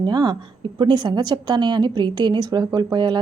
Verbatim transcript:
ఇప్పుడు నీ సంగతి చెప్తానే అని ప్రీతిని స్పృహ కోల్పోయేలా